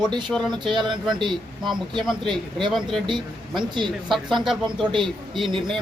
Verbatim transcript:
కోటీశ్వరులను చేయాలనేటువంటి మా ముఖ్యమంత్రి రేవంత్ రెడ్డి మంచి సత్సంకల్పంతో ఈ నిర్ణయం